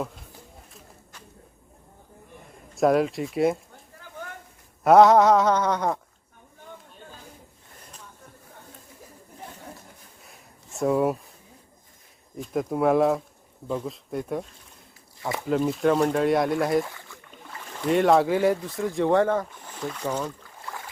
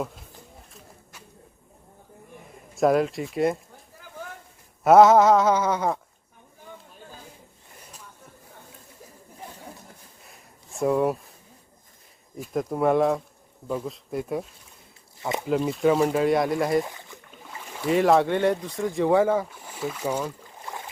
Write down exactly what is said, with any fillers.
चालेल, ठीक आहे. हा हा हा हा हा हा सो इथं तुम्हाला बघू शकता, इथं आपलं मित्रमंडळी आलेले आहेत. हे लागलेले आहेत दुसरं जेवायला.